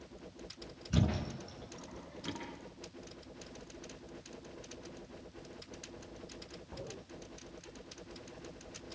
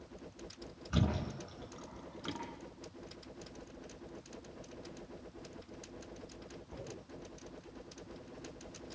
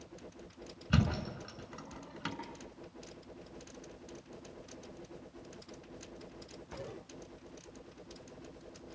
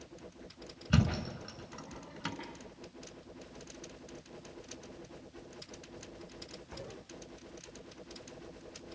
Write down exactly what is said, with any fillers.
(no speech)